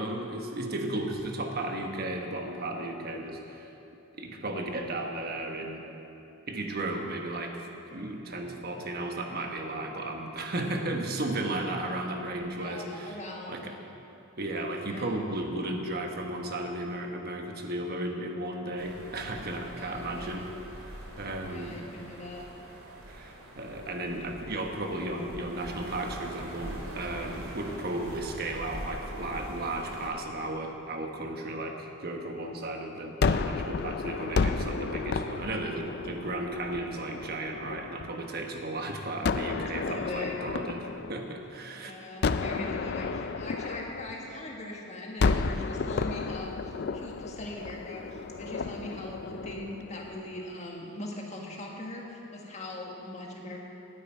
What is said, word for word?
It's, it's difficult because the top part of the U K and the bottom part of the U K, was, you could probably get down there in, if you drove maybe like ten to fourteen hours, that might be a lie, but um, something like that around that range. Whereas, like, yeah, like you probably wouldn't drive from one side of the America, America to the other in, in one day. I, can, I can't imagine. Um, uh, and then uh, your probably your, your national parks, for example, um, would probably scale out like large, large parts of our our country. Like going from one side of the national parks to the other, it's like the biggest one. I know that the, the Grand Canyon's like giant, right? And that probably takes up a large part of the U K if that was like London.